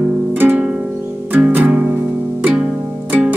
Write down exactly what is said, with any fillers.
(no speech)